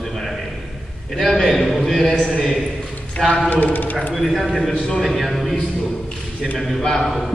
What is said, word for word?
Ed era bello poter essere stato tra quelle tante persone che hanno visto insieme a mio babbo